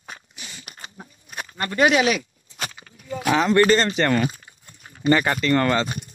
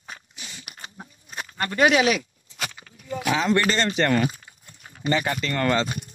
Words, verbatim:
ना वीडियो दिया ले हाँ वीडियो में चाहूँ ना कटिंग में बात